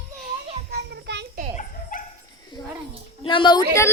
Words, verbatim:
நம்ம உத்தர